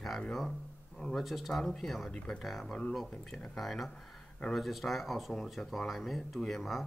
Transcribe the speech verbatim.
have your register look here, the pattern, but lock him, kind of register also, which you to align me, two M R.